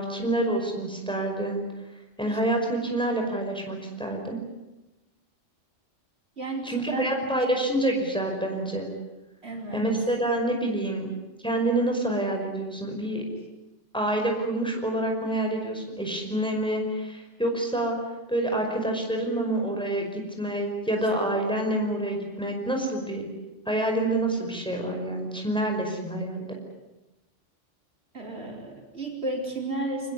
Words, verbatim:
Kimler olsun isterdin? Yani hayatını kimlerle paylaşmak isterdin? Yani Çünkü hayat kimlerle paylaşınca güzel bence. Ya, Evet. mesela ne bileyim, kendini nasıl hayal ediyorsun? Bir aile kurmuş olarak mı hayal ediyorsun, eşinle mi? Yoksa böyle arkadaşlarınla mı oraya gitmek ya da ailenle mi oraya gitmek? Nasıl bir hayalinde nasıl bir şey var yani? Kimlerlesin hayalde? Ee, ilk böyle kimlerlesin